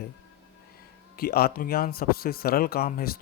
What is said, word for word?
कि आत्मज्ञान सबसे सरल काम है।